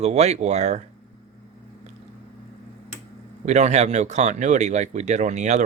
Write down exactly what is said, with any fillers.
the white wire, we don't have no continuity like we did on the other